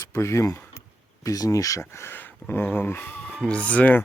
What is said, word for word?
розповім пізніше. З